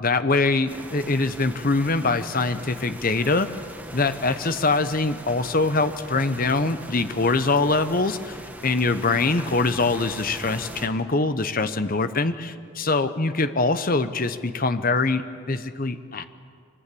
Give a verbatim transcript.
That way, it has been proven by scientific data that exercising also helps bring down the cortisol levels in your brain. Cortisol is the stress chemical, the stress endorphin. So you could also just become very physically active